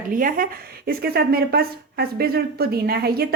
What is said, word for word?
लिया है। इसके साथ मेरे पास हस्बे ज़रूरत पुदीना है, ये